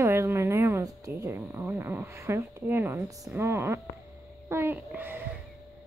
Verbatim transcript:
Anyways, my name is D J Mo, and I'm fifty and it's not. I